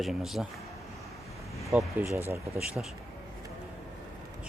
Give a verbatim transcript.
Aracımızı toplayacağız arkadaşlar.